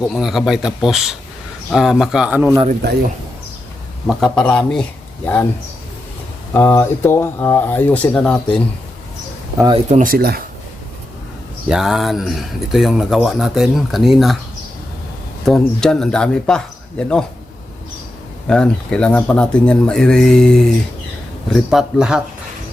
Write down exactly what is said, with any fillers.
po mga kabay, tapos uh, makaano na rin tayo, makaparami. Yan. Uh, ito uh, ayusin na natin. Uh, ito na sila. Yan. Ito yung nagawa natin kanina. Ito dyan, ang dami pa. Yan oh. Yan. Kailangan pa natin yan ma-ripat lahat.